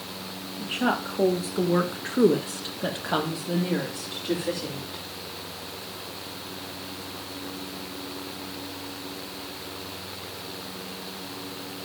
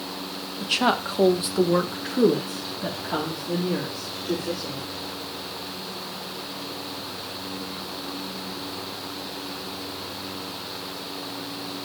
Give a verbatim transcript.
The chuck holds the work truest that comes the nearest to fitting.